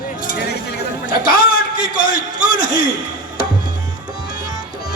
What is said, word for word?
थकावट की कोई क्यों नहीं।